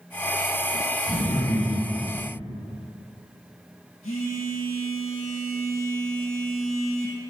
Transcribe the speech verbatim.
(no speech)